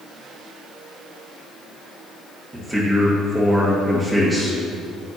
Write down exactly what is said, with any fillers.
figure, form, and face